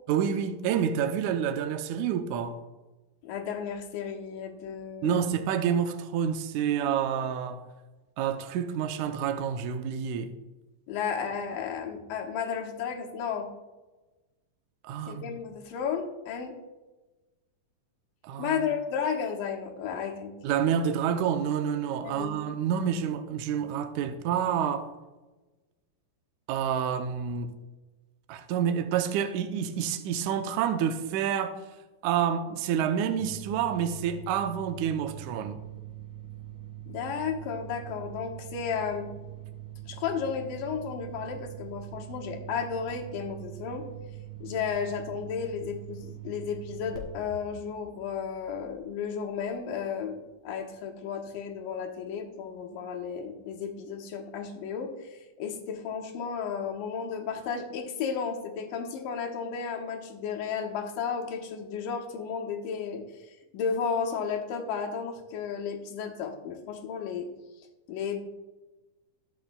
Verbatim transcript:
Oui, oui. Eh, mais t'as vu la, la dernière série ou pas? La dernière série de... Non, c'est pas Game of Thrones, c'est un, un truc machin dragon, j'ai oublié. La euh, euh, Mother of Dragons, non. C'est Ah, Game of the Throne and ah. Mother of Dragons, I, I think. La mère des dragons, non, non, non. Ah, non, mais je me, je me rappelle pas. Euh, attends, mais parce que ils, ils, ils- ils sont en train de faire. Euh, c'est la même histoire, mais c'est avant Game of Thrones. D'accord, d'accord. Donc c'est, euh, je crois que j'en ai déjà entendu parler parce que moi, franchement, j'ai adoré Game of Thrones. J'ai- J'attendais les, épous- les épisodes un jour, euh, le jour même, euh, à être cloîtré devant la télé pour voir les, les épisodes sur H B O. Et c'était franchement un moment de partage excellent. C'était comme si on attendait un match des Real Barça ou quelque chose du genre. Tout le monde était devant son laptop à attendre que l'épisode sorte. Mais franchement, les, les